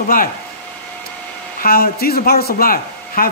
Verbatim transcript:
supply have this power supply have